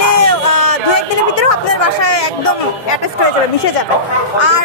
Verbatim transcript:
দু একদিনের ভিতরে আপনাদের বাসায় একদম অ্যাটাচড হয়ে যাবে, মিশে যাবে। আর